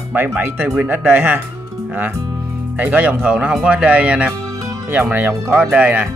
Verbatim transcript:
bảy mươi bảy T-Win ét đê ha. À, thì có dòng thường nó không có ét đê nha nè, cái dòng này dòng có ét đê nè,